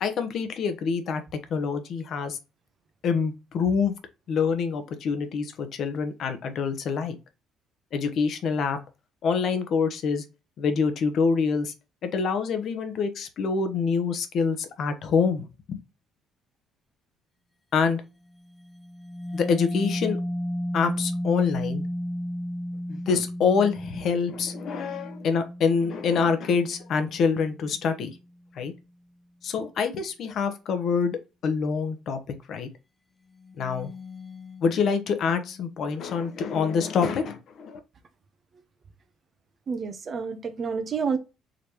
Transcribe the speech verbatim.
I completely agree that technology has improved learning opportunities for children and adults alike. Educational app, online courses, video tutorials, it allows everyone to explore new skills at home. And the education apps online, this all helps in, a, in, in our kids and children to study, right? So I guess we have covered a long topic, right? Now, would you like to add some points on to, on this topic? Yes, uh, technology